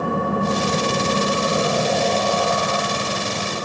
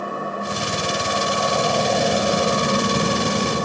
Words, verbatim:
(no speech)